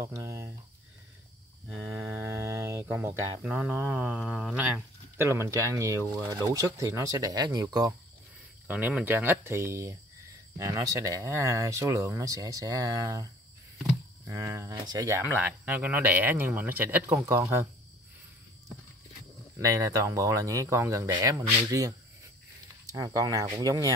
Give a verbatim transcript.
à, con bò cạp nó nó nó ăn, tức là mình cho ăn nhiều đủ sức thì nó sẽ đẻ nhiều con, còn nếu mình cho ăn ít thì à, nó sẽ đẻ số lượng nó sẽ sẽ à, sẽ giảm lại, nó nó đẻ nhưng mà nó sẽ ít con con hơn. Đây là toàn bộ là những cái con gần đẻ mình nuôi riêng, à, con nào cũng giống nhau.